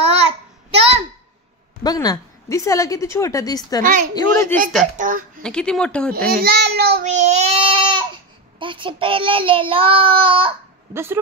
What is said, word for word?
बघ ना, दिसायला किती छोटं दिसतं ना, एवढं दिसतं, किती मोठं होतं हे. दस रुपये